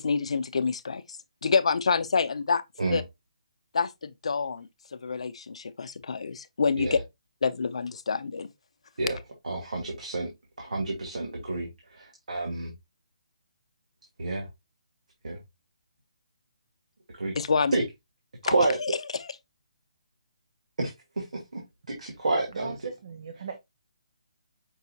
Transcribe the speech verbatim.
needed him to give me space. Do you get what I'm trying to say? And that's mm. the that's the dance of a relationship, I suppose, when you yeah. get level of understanding. Yeah, one hundred percent, one hundred percent agree. Um, yeah, yeah. Agree. It's why I'm... Hey, quiet. Dixie, quiet down. I was listening, you're connected.